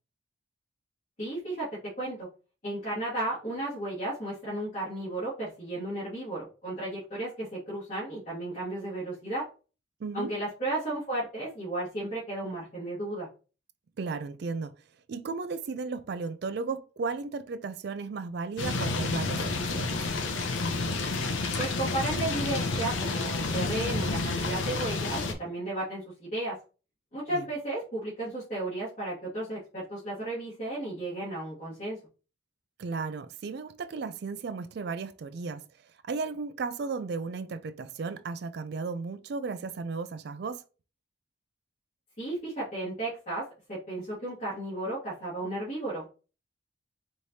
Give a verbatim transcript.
Sí, fíjate, te cuento. En Canadá, unas huellas muestran un carnívoro persiguiendo un herbívoro, con trayectorias que se cruzan y también cambios de velocidad. Ujú. Aunque las pruebas son fuertes, igual siempre queda un margen de duda. Claro, entiendo. ¿Y cómo deciden los paleontólogos cuál interpretación es más válida para salvar los servicios? Pues comparan la evidencia como el terreno y la cantidad de huellas, que también debaten sus ideas. Muchas Bien. veces publican sus teorías para que otros expertos las revisen y lleguen a un consenso. Claro, sí me gusta que la ciencia muestre varias teorías. ¿Hay algún caso donde una interpretación haya cambiado mucho gracias a nuevos hallazgos? Sí, fíjate, en Texas se pensó que un carnívoro cazaba a un herbívoro,